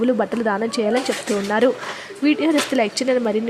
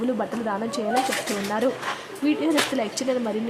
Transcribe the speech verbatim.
బట్టలు దానం చేయాలని చెప్తూ ఉన్నారు. వీడియో నచ్చితే లైక్ చేయండి. మరి